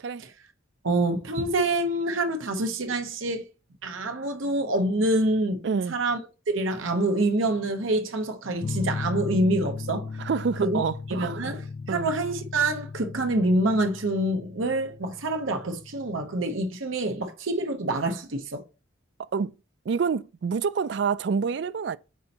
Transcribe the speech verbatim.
그래. 어, 평생 하루 다섯 시간씩 아무도 없는 응. 사람들이랑 아무 의미 없는 회의 참석하기 진짜 아무 의미가 없어. 그거 어. 아니면은 하루 응. 한 시간 극한의 민망한 춤을 막 사람들 앞에서 추는 거야. 근데 이 춤이 막 티비로도 나갈 수도 있어. 어, 이건 무조건 다 전부 일 번 아니야?